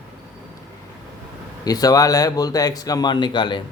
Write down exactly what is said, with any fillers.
ये सवाल है, बोलता है एक्स का मान निकालें।